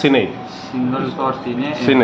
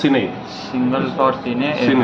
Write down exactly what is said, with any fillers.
Cine. Single for Cine. Cine.